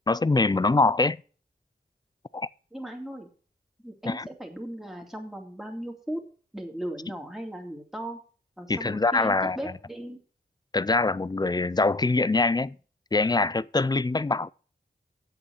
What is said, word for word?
nó sẽ mềm và nó ngọt đấy. Nhưng mà anh ơi, em sẽ phải đun gà trong vòng bao nhiêu phút, để lửa nhỏ hay là lửa to? Và Thì xong thật rồi ra khi em tắt là bếp đi. thật ra là một người giàu kinh nghiệm như anh ấy, thì anh làm theo tâm linh mách bảo.